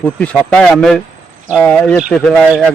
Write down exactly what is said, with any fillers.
প্রতি সপ্তাহে আমি এতে প্রায়